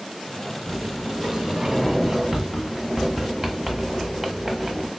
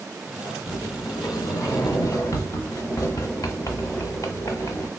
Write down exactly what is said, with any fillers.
(no speech)